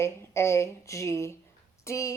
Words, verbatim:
A, G, D,